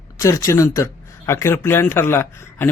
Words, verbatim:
चर्चेनंतर अखेर प्लॅन ठरला आणि